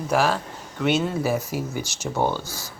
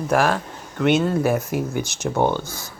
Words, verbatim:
the green leafy vegetables.